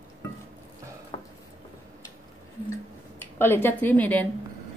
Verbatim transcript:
Có lên chất xí mì đen